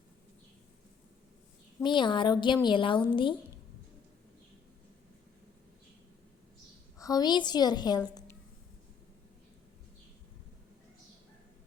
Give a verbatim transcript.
మీ ఆరోగ్యం ఎలా ఉంది? How is your health?